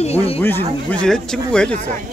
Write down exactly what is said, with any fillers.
문, 문신, 문신 친구가 해줬어.